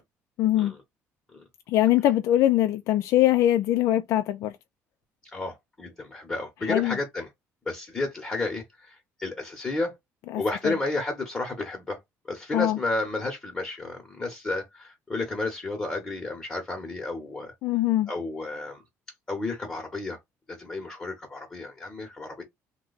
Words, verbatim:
اهم. إمم، إمم. يعني أنت بتقول إن التمشية هي دي الهواية بتاعتك برضه. آه، جدًا باحبها أوي، بجانب حلو. حاجات تانية، بس ديّة الحاجة إيه، الأساسية الأساسية. وباحترم أي حد بصراحة بيحبها، بس في ناس آه. ما ما لهاش في المشي، ناس يقول لِك أمارس رياضة، أجري، أ مش عارف أعمل إيه، أو اهم. أو أو يركب عربية، لازم أي مشوار يركب عربية، يا عم يركب عربية.